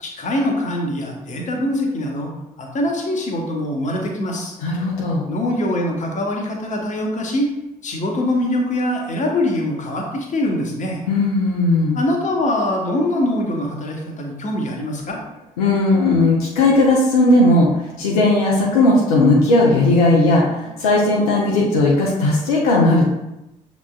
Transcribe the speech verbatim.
機械の管理やデータ分析など、新しい仕事も生まれてきます。なるほど。農業への関わり方が多様化し、仕事の魅力や選ぶ理由も変わってきているんですうーね。あん。なたはどんな農業の働き方に興味がありますか？うーん、機械化が進んでも自然や作物と向き合うやりがいや最先端技術を生かす達成感がある